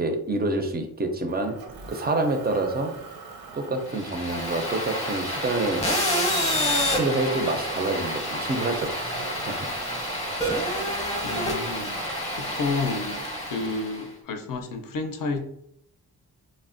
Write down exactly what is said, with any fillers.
이루어질 수 있겠지만 또 사람에 따라서 똑같은 방향과 똑같은 시간의 스킬을 또 맛이 달라지는 것이 충분하죠. 보통 그 말씀하신 프랜차이즈